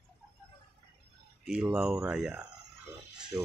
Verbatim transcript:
Kilau Raya.